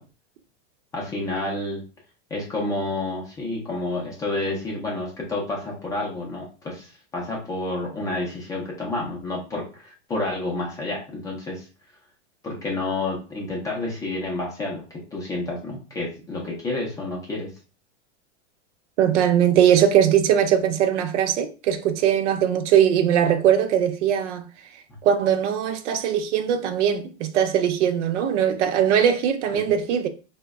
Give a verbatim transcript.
Al final es como, sí, como esto de decir, bueno, es que todo pasa por algo, ¿no? Pues pasa por una decisión que tomamos, no por, por algo más allá. Entonces, ¿por qué no intentar decidir en base a lo que tú sientas, ¿no? Que es lo que quieres o no quieres. Totalmente. Y eso que has dicho me ha hecho pensar en una frase que escuché no hace mucho y, y me la recuerdo que decía, cuando no estás eligiendo, también estás eligiendo, ¿no? No, ta- al no elegir, también decide.